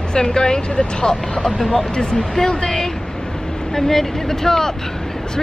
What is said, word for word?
So I'm going to the top of the Walt Disney building. I made it to the top.